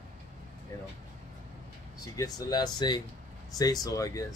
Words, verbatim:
You know, she gets the last say, say so, I guess.